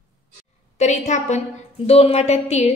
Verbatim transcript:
तर इथं आपण दोन वाट्या तीळ